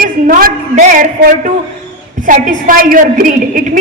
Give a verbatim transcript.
is not there for to satisfy your greed. It means